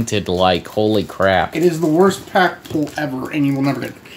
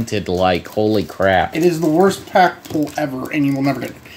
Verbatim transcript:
Like, holy crap. It is the worst pack pull ever, and you will never get it.